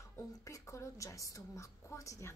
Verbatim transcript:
un piccolo gesto ma quotidiano